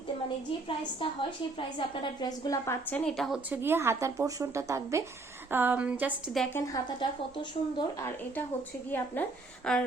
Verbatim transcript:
মানে যে প্রাইসটা হয় সেই প্রাইসে আপনারা ড্রেসগুলো পাচ্ছেন। এটা হচ্ছে গিয়ে হাতার পোর্শনটা থাকবে, জাস্ট দেখেন হাতাটা কত সুন্দর, আর এটা হচ্ছে গিয়ে আপনার আর